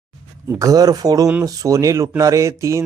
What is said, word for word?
घर फोडून सोने लुटणारे तीन